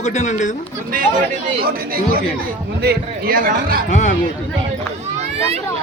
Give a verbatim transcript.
ఒకటేనండి ఉంది